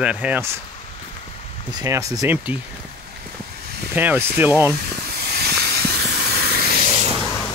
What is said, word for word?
That house, this house is empty. The power's still on.